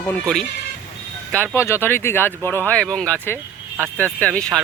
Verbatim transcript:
রোপণ করি। তারপর যথারীতি গাছ বড় হয় এবং গাছে আস্তে আস্তে আমি সার